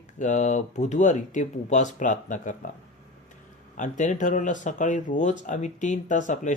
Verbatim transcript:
बुधवारी ते उपवास प्रार्थना करणार आणि त्याने ठरवलं सकाळी रोज आम्ही तीन तास आपल्या